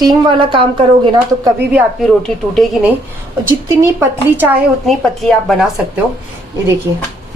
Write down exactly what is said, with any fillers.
Team वाला काम करोगे ना तो कभी भी आपकी रोटी टूटेगी नहीं। और जितनी पतली चाहे उतनी पतली आप बना सकते हो। ये देखिए